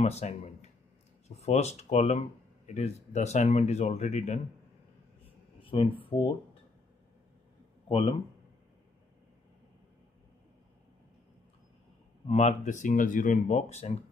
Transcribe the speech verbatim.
assignment. So first column, it is the assignment is already done. So in fourth column, mark the single zero in box and